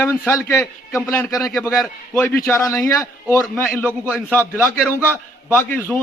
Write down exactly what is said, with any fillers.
Cell के complaint करने के बगैर कोई भी चारा नहीं है और मैं इन लोगों को इंसाफ दिला के रहूंगा। बाकी जोन